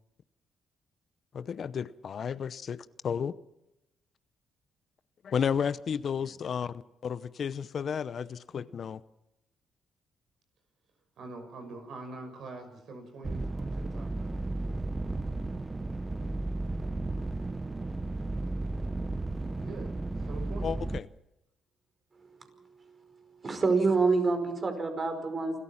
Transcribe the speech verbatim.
I think I did five or six total. Whenever I see those um, notifications for that, I just click no. I know I'm doing online class December twentieth on TikTok. Yeah, December twentieth. Oh, okay. So you only gonna be talking about the ones